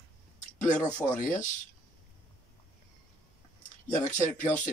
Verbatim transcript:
πληροφορίες για να ξέρει ποιος είναι